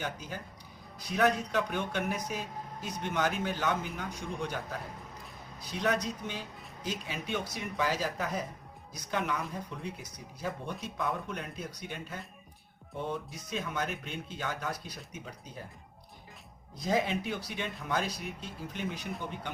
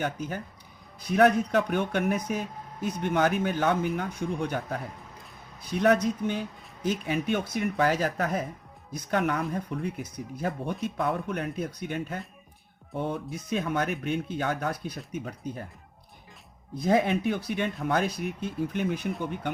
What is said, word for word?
जाती है। शिलाजीत का प्रयोग करने से इस बीमारी में लाभ मिलना शुरू हो जाता है। शिलाजीत में एक एंटीऑक्सीडेंट पाया जाता है जिसका नाम है फुल्विक एसिड। यह बहुत ही पावरफुल एंटीऑक्सीडेंट है और जिससे हमारे ब्रेन की याददाश्त की शक्ति बढ़ती है। यह एंटीऑक्सीडेंट हमारे शरीर की इन्फ्लेमेशन को भी कम